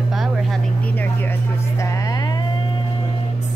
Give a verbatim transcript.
We're having dinner here at Rustan.